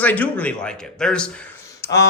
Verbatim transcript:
I do really like it. There's